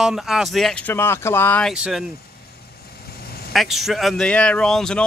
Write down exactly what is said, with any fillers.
on as the extra Marker lights and extra and the airons and all